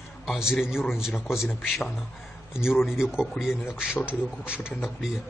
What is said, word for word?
uh, zile neurons zinakuwa zinapishana. Neuron iliyokuwa kulia inaenda kushoto, iliyokuwa kushoto inaenda kulia.